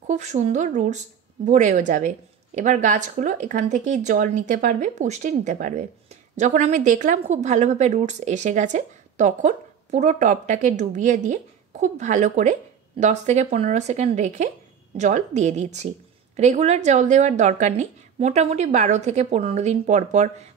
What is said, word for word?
খুব সুন্দর রুটস ভরেও যাবে। এবার গাছগুলো এখান থেকেই জল নিতে পারবে, পুষ্টি নিতে পারবে। যখন আমি দেখলাম খুব ভালোভাবে রুটস এসে গেছে, তখন পুরো টবটাকে ডুবিয়ে দিয়ে খুব ভালো করে দশ থেকে পনেরো সেকেন্ড রেখে জল দিয়ে দিচ্ছি। রেগুলার জল দেওয়ার দরকার নেই, মোটামুটি বারো থেকে পনেরো দিন পর পর